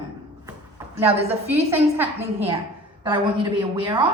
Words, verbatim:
Now there's a few things happening here that I want you to be aware of.